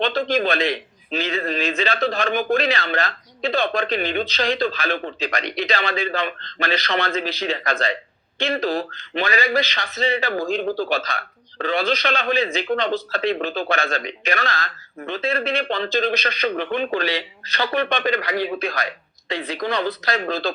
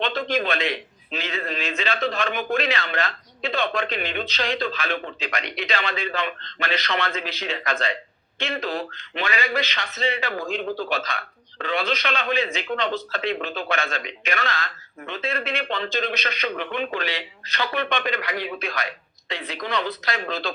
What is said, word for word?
কত কি বলে, নিজেরা তো ধর্ম করি না আমরা, কিন্তু অপরকে নিরুৎসাহিত ভালো করতে পারি, এটা আমাদের মানে সমাজে বেশি দেখা যায়। কিন্তু মনে রাখবে শাস্ত্রের এটা বহির্ভূত কথা, রজস্বলা হলে যে কোনো অবস্থাতেই ব্রত করা যাবে, কেননা ব্রতের দিনে পঞ্চরবি শস্য গ্রহণ করলে সকল পাপের ভাগী হতে হয়, তাই যে কোনো অবস্থায় ব্রত